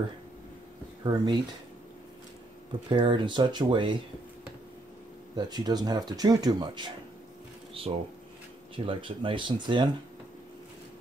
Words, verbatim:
her meat prepared in such a way that she doesn't have to chew too much. So she likes it nice and thin.